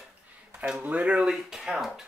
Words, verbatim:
and literally count